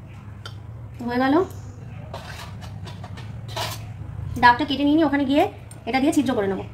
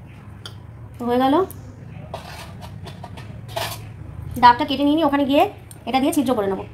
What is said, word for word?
হয়ে গেল। ডাবটা কেটে নিয়ে ওখানে গিয়ে এটা দিয়ে ছিদ্র করে নেবো।